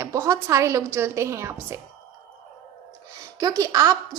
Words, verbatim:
बहुत सारे लोग जलते हैं आपसे, क्योंकि आप